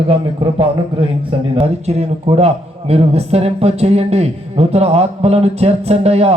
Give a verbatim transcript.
మీ కృప అనుగ్రహించండి. పరిచర్యను కూడా మీరు విస్తరింప చేయండి. నూతన ఆత్మలను చేర్చండి అయ్యా.